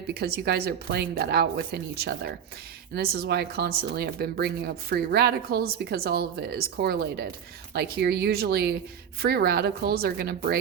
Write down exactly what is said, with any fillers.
because you guys are playing that out within each other. And this is why I constantly have been bringing up free radicals, because all of it is correlated. Like, you're usually, free radicals are going to break